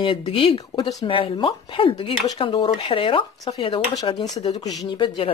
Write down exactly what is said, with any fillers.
الدقيق ودرت معاه الماء بحال الدقيق باش كندوروا الحريره. صافي هذا هو باش غادي نسد هذوك الجنيبات ديال